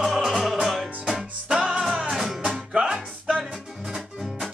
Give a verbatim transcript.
Стань, как Сталин.